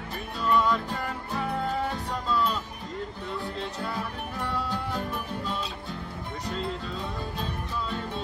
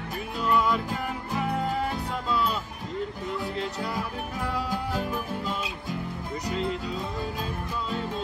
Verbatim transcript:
Gün doğarken her sabah bir kız geçer kalbimden, köşeyi dönüp